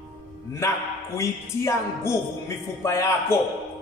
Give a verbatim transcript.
na kuitia nguvu mifupa yako.